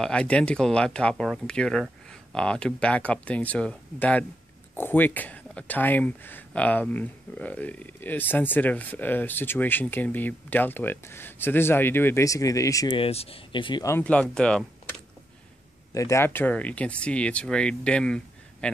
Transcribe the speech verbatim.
identical laptop or a computer uh, to back up things. So that quick time um, uh, sensitive uh, situation can be dealt with. So this is how you do it. Basically, the issue is if you unplug the the adapter, you can see it's very dim